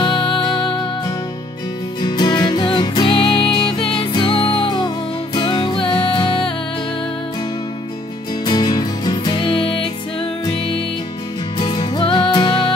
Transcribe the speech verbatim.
(no speech)